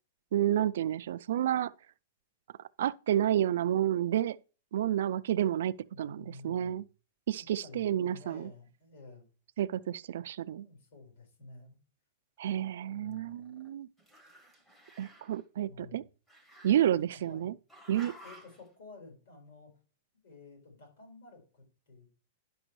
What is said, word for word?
うん、なんて言うんでしょう、そんな、あ合ってないようなもんでもんなわけでもないってことなんですね。意識して皆さんええ、ええ。生活してらっしゃる。うん、そうですね。へえ。うん。え、こんえっと、え、ユーロですよはい。ね？ユえっと、そこはであの、えっと、ダカンマルクっていう